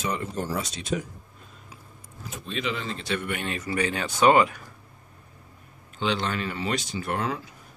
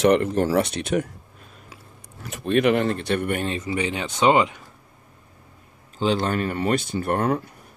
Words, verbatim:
So we've gone rusty too. It's weird, I don't think it's ever been even been outside, let alone in a moist environment.